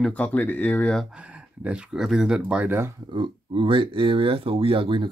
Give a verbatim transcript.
to calculate the area that's represented by the weight area. So we are going to